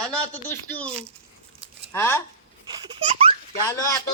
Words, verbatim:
কেন এত দুষ্টু? হ্যাঁ, কেন এত